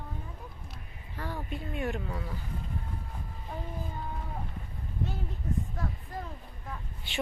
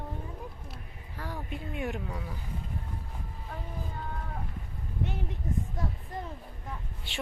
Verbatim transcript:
Ha, bilmiyorum onu. Beni bir ıslatsana burada. Şu